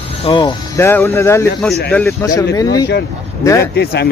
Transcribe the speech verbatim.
اه ده قلنا ده اللي اتناشر، ده اللي اتناشر مللي، ده تسعة